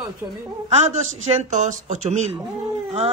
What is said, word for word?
ocho mil. Ah, doscientos ocho mil. Ah.